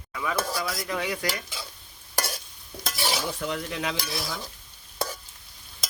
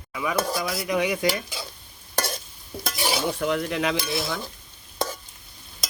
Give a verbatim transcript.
আমার উস্তা ভাজিটা হয়ে গেছে, উস্তা ভাজিটা নামিয়ে নিই এখন।